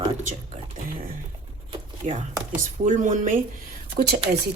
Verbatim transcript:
Check करते हैं। या इस फुल मून में कुछ ऐसी